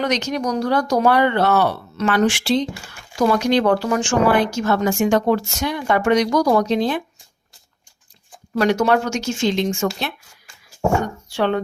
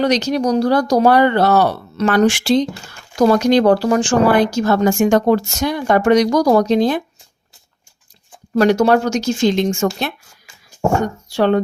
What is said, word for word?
দেখিনি বন্ধুরা তোমার মানুষটি তোমাকে নিয়ে বর্তমান সময়ে কি ভাবনা চিন্তা করছে, তারপরে দেখবো তোমাকে নিয়ে মানে তোমার প্রতি কি ফিলিংস। ওকে, চলো